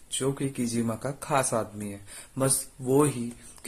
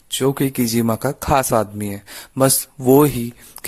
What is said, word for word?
जो कि कीजिमा का खास आदमी है, बस वो ही